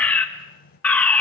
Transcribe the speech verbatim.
(no speech)